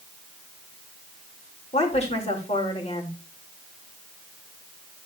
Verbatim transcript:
Why push myself forward again?